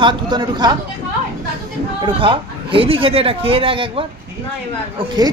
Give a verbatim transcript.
খা তুই একটু খা একটু খা খেয়ে খেতে এটা খেয়ে দেখ একবার ও খেয়ে